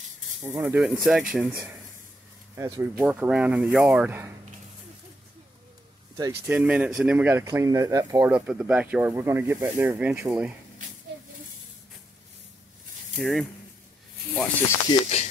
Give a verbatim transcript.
We're going to do it in sections as we work around in the yard. It takes ten minutes, and then we got to clean that, that part up at the backyard. We're going to get back there eventually. Hear him? Watch this kick.